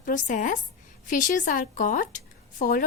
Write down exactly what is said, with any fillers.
process, fishes are caught, followed